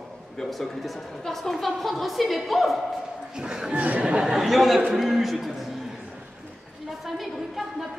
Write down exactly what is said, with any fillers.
Tu verras ça au comité central. Parce qu'on va prendre aussi mes pauvres. Il n'y en a plus, je te dis. La famille Bruckart n'a plus